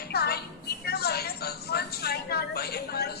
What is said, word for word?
By